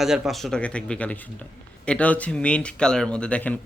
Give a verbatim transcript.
হাজার পাঁচশো টাকায় থাকবে কালেকশনটা। এটা হচ্ছে মিন্ট কালারের মধ্যে, দেখেন